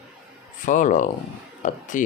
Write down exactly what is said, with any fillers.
follow အတိ